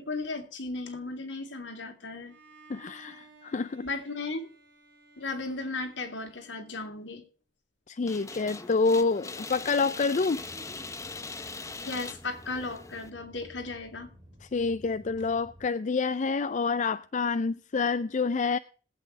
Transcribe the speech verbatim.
बिल्कुल ही अच्छी नहीं हूँ, मुझे नहीं समझ आता है। बट मैं रविंद्रनाथ टैगोर के साथ जाऊंगी। ठीक है, तो पक्का लॉक कर दूं? यस, पक्का लॉक कर दो, अब देखा जाएगा। ठीक है, तो लॉक कर दिया है और आपका आंसर जो है